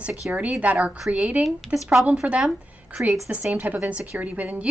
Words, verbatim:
security that are creating this problem for them creates the same type of insecurity within you.